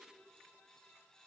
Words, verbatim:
(no speech)